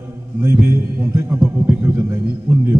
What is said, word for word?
नैबे अन्थाइ खाम्फाखौ बेखेवजेननायनि उननि